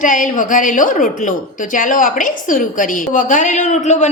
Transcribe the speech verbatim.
Style વઘારેલો રોટલો. તો ચાલો આપણે શરૂ કરીએ. વઘારેલો રોટલો